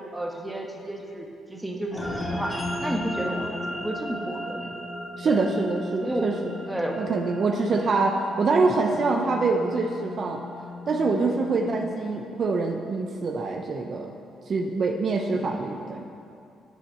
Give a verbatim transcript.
呃直接直接去执行就是死刑的话，那你会觉得我们怎么会这么不合理？是的，是的，是的，确实，对，那肯定，我支持他，我当然很希望他被无罪释放，但是我就是会担心会有人因此来这个去违蔑视法律。